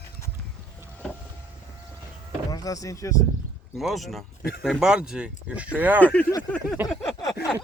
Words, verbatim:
Można zdjęcie? Można, jak najbardziej, jeszcze jak.